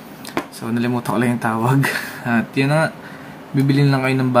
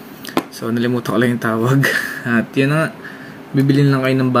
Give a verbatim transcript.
So, nalimutan ko lang yung tawag. At yun na, bibili lang kayo ng